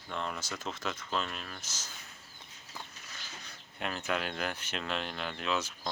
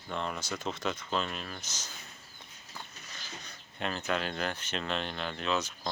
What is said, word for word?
Dağılasa to'xtatib qo'ymaymiz. Kommentariyada fikrlaringlarni yozib qo'ying.